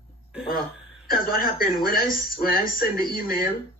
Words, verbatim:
Because what happened, when I, when I send the email,